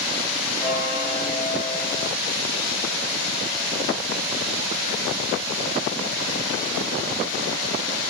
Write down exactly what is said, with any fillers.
(no speech)